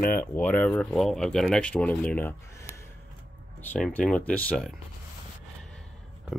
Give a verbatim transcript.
Nah, whatever. Well, I've got an extra one in there now. Same thing with this side.